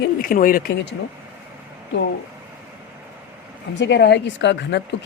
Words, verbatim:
लेकिन वही रखेंगे। चलो, तो हमसे कह रहा है कि इसका घनत्व